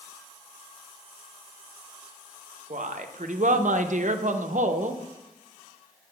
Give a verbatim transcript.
Why, pretty well, my dear, upon the whole.